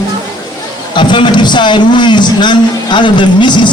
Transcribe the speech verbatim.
Affirmative side, who is none other than Missus